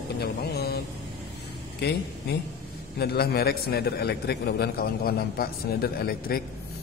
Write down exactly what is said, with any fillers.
kenyal banget. Oke, nih ini adalah merek Schneider Electric. Mudah-mudahan kawan-kawan nampak Schneider Electric.